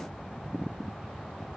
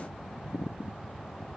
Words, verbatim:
(no speech)